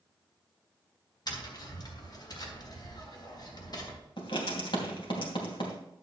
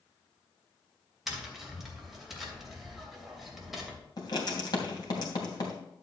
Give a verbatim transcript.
(no speech)